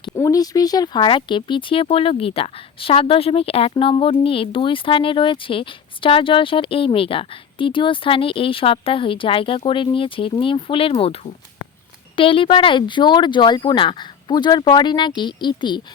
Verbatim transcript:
উনিশ বিশের ফারাকে পিছিয়ে পড়ল গীতা। সাত দশমিক এক নম্বর নিয়ে দুই স্থানে রয়েছে স্টার জলসার এই মেগা। তৃতীয় স্থানে এই সপ্তাহে জায়গা করে নিয়েছে নিমফুলের মধু। টেলিপাড়ায় জোর জল্পনা, পুজোর পরই নাকি ইতি